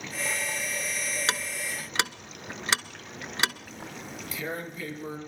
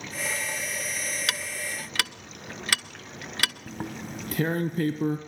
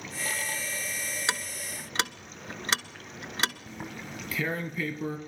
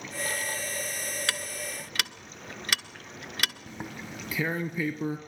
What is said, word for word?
Carrying paper